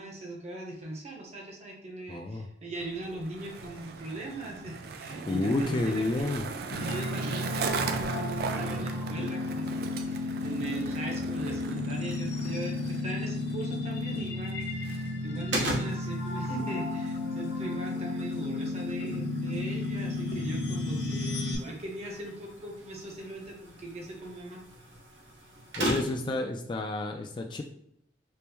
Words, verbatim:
es educadora diferencial, o sea, ya sabes, tiene, Oh. ella ayuda a los niños con problemas. Uy, qué bien. En el high school, en la secundaria, yo, yo estaba en esos cursos también, y igual, igual las niñas siempre, siempre igual están medio orgullosas de, de ella, así que yo como que igual quería hacer un poco como eso simplemente porque quería ser con mi mamá. Pero eso está, está, está chip.